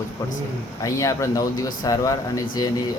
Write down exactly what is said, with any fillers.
પડશે. અહીંયા આપણે નવ દિવસ સારવાર અને જે એની